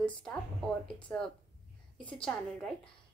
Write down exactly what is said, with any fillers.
stuff, or it's a it's a channel, right?